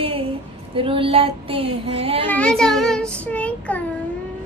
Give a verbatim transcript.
रुलाते हैं मुझे।